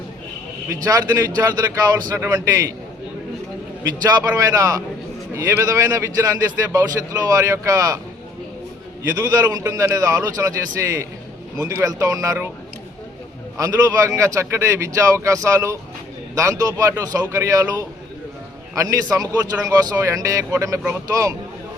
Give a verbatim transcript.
విద్యార్థిని విద్యార్థులకు కావాల్సినటువంటి విద్యాపరమైన ఏ విధమైన విద్యను అందిస్తే భవిష్యత్తులో వారి యొక్క ఎదుగుదల ఉంటుందనేది ఆలోచన చేసి ముందుకు వెళ్తూ ఉన్నారు. అందులో భాగంగా చక్కటి విద్యా అవకాశాలు, దాంతోపాటు సౌకర్యాలు అన్నీ సమకూర్చడం కోసం ఎన్డీఏ కూటమి ప్రభుత్వం